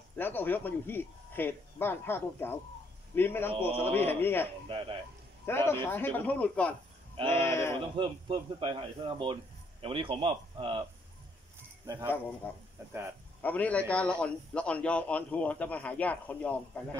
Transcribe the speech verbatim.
แล้วก็อพยพมาอยู่ที่เขตบ้านท่าต้นเก๋าริมแม่น้ำโขงสารพีแห่งนี้ไงได้ได้ฉะนั้นต้องขายให้บรรพบุรุษก่อนเดี๋ยวผมต้องเพิ่มเพิ่มขึ้นไปให้เพิ่มข้างบนแต่วันนี้ขอมอบนะครับครับผมครับอากาศวันนี้รายการเราอ่อนเราอ่อนยองออนทัวร์จะมาหาญาติคนยองกันนะ